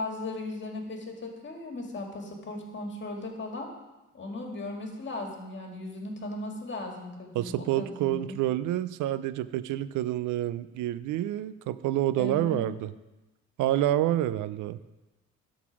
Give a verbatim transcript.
Bazıları yüzlerine peçe takıyor ya, mesela pasaport kontrolde falan, onu görmesi lazım yani, yüzünü tanıması lazım kadın. Pasaport kontrolde sadece peçeli kadınların girdiği kapalı odalar evet. vardı. Hala var herhalde o.